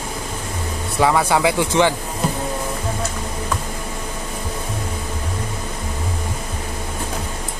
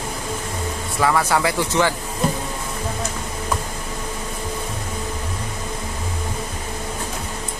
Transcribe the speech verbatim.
Selamat sampai tujuan.